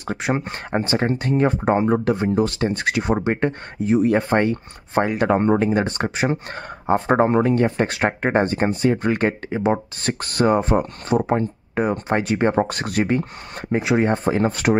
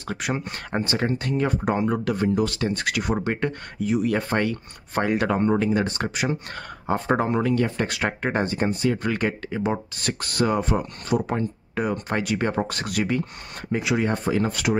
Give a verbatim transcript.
description. And second thing, you have to download the Windows ten sixty-four bit U E F I file, the downloading in the description. After downloading, you have to extract it. As you can see, it will get about six uh, four point five G B, approx six G B. Make sure you have enough storage.